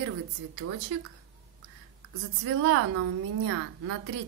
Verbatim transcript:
Первый цветочек. Зацвела она у меня на третьем